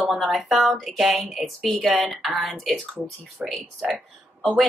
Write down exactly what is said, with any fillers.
the one that I found. Again, it's vegan and it's cruelty free, so a win.